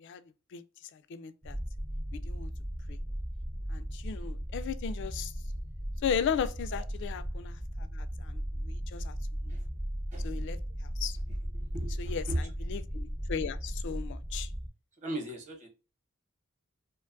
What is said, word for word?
we had a big disagreement that we didn't want to pray. And you know, everything just so a lot of things actually happened after that and we just had to move. So we left the house. So yes, I believe in prayer so much. So that means there's such a